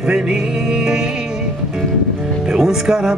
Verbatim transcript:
Vení de un scarabeo.